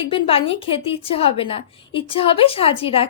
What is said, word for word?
দেখবেন বানিয়ে খেতে ইচ্ছে হবে না, ইচ্ছে হবে সাজিয়ে রাখ।